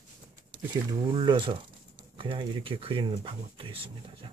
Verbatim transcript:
이렇게 눌러서 그냥 이렇게 그리는 방법도 있습니다. 자,